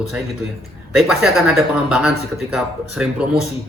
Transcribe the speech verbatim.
saya gitu ya. Tapi pasti akan ada pengembangan sih ketika sering promosi.